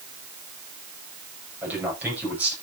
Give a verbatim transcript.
I did not think you would... St